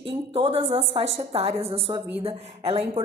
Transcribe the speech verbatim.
em todas as faixas etárias da sua vida. Ela é importante